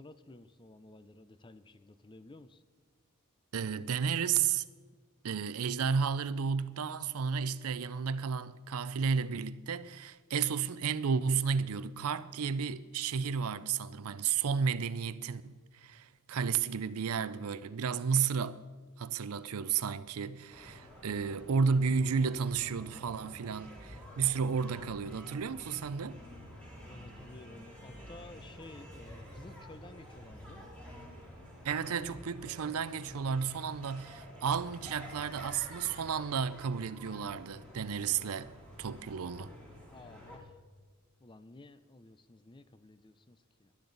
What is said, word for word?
Hatırlıyor musun olan olayları detaylı bir şekilde hatırlayabiliyor musun? E, Daenerys e, ejderhaları doğduktan sonra işte yanında kalan kafileyle birlikte Essos'un en doğusuna gidiyordu. Karth diye bir şehir vardı sanırım. Hani son medeniyetin kalesi gibi bir yerdi böyle. Biraz Mısır'ı hatırlatıyordu sanki. E, orada büyücüyle tanışıyordu falan filan. Bir süre orada kalıyordu. Hatırlıyor musun sen de? Ben hatırlıyorum. Hatta şey e, Kızıl Çöl'den geçiyorlardı değil mi? Evet, evet, çok büyük bir çölden geçiyorlardı. Son anda almayacaklardı, aslında son anda kabul ediyorlardı Daenerys'le topluluğunu. Aa, ulan niye alıyorsunuz? Niye kabul ediyorsunuz ki ya?